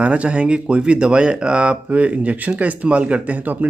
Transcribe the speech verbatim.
बताना चाहेंगे कोई भी दवाई आप इंजेक्शन का इस्तेमाल करते हैं तो अपने